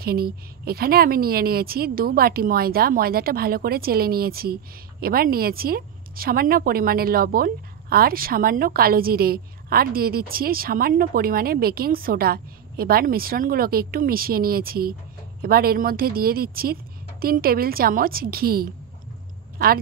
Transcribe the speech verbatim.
মেখে নিই। এখানে আমি নিয়ে নিয়েছি দু বাটি ময়দা, ময়দাটা ভালো করে চেলে নিয়েছি। এবার নিয়েছি সামান্য পরিমাণে লবণ আর সামান্য কালো জিরে, আর দিয়ে দিচ্ছি সামান্য পরিমাণে বেকিং সোডা। এবার মিশ্রণগুলোকে একটু মিশিয়ে নিয়েছি। এবার এর মধ্যে দিয়ে দিচ্ছি তিন টেবিল চামচ ঘি। আর